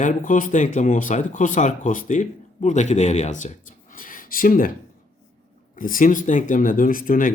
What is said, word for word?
Eğer bu cos denklemi olsaydı cos artı cos deyip buradaki değeri yazacaktım. Şimdi sinüs denklemine dönüştüğüne göre